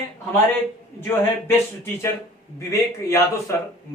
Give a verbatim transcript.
हमारे जो है बेस्ट टीचर विवेक यादव सर